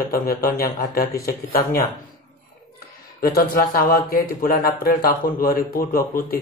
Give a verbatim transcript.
weton-weton yang ada di sekitarnya. Weton Selasa Wage di bulan April tahun dua ribu dua puluh tiga